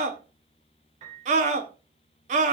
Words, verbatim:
Ah!